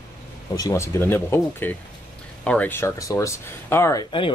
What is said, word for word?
Oh, she wants to get a nibble. Okay. All right, Sharkosaurus. All right, anyway.